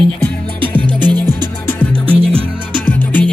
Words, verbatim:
llegaron los